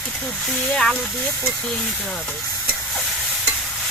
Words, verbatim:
কিছু দিয়ে আলু দিয়ে কষিয়ে নিতে হবে।